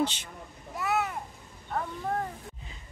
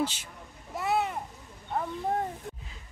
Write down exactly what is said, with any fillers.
Ama